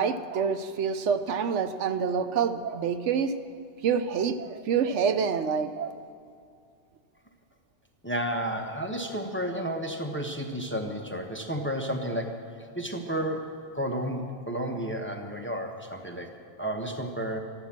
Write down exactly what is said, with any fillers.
Theirs feel so timeless, and the local bakeries, pure hate, pure heaven. Like, Yeah, uh, let's compare, you know, let's compare cities and nature. Let's compare something like, let's compare Colom- Colombia and New York, something like, uh, let's compare